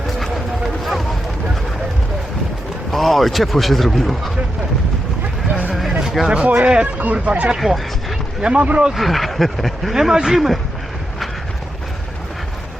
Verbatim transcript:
O, ciepło się zrobiło. Ciepło jest, kurwa, ciepło. Nie ma mrozu. Nie ma zimy.